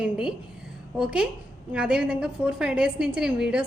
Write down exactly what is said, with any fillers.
చేయండి. ఓకే, అదేవిధంగా four five days నుంచి నేను వీడియోస్